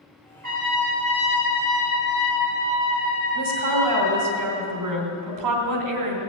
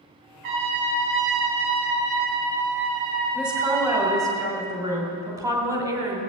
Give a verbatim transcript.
Miss Carlyle whisked out of the room. Upon what errand